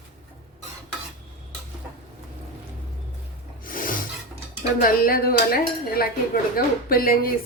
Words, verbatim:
അപ്പം നല്ലതുപോലെ ഇളക്കി കൊടുക്കുക. ഉപ്പില്ലെങ്കിൽ